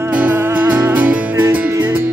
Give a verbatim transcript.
(no speech)